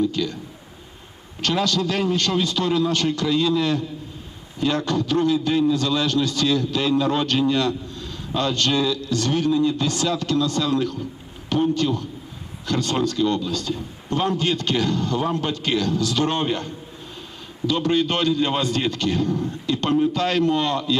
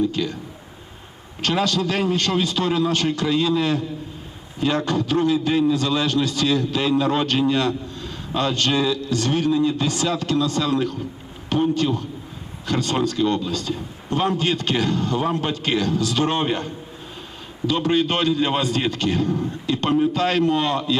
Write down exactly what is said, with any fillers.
Вчорашній день війшов в історію нашої країни як другий день незалежності, день народження, адже звільнені десятки населених пунктів Херсонської області. Вам, дітки, вам, батьки, здоров'я, доброї долі для вас, дітки. І пам'ятаємо,